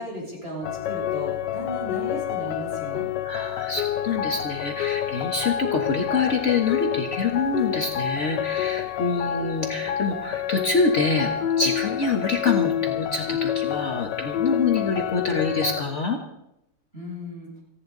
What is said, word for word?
える時間を作るとだんだんなりやすくなりますよ。ああ、そうなんですね。練習とか振り返りで慣れていけるもんなんですね。うーん、でも途中で自分には無理かもって思っちゃった時は、どんな風に乗り越えたらいいですか？うーん